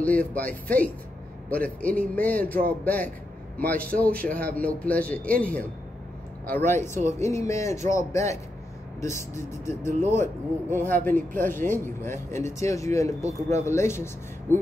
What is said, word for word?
live by faith. But if any man draw back, my soul shall have no pleasure in him. All right. So if any man draw back, this, the, the, the Lord won't have any pleasure in you, man. And it tells you in the book of Revelations, we